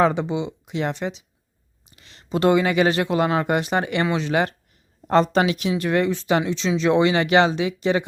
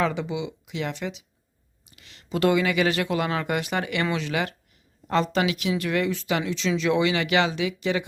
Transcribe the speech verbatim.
vardı bu kıyafet. Bu da oyuna gelecek olan arkadaşlar emojiler. Alttan ikinci ve üstten üçüncü oyuna geldik. Geri